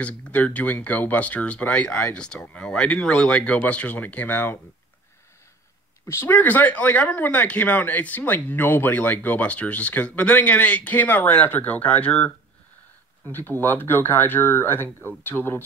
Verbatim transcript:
they're doing Go Busters, but I, I just don't know. I didn't really like Go Busters when it came out. Which is weird, because I, like, I remember when that came out, and it seemed like nobody liked Go Busters, just because, but then again, it came out right after Gokaiger, and people loved Gokaiger, I think, to a little